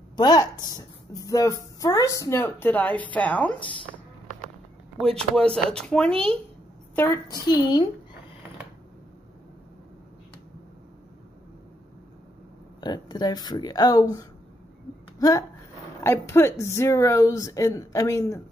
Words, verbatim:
But the first note that I found, which was a twenty thirteen, uh, did I forget? Oh, huh. I put zeros in, I mean,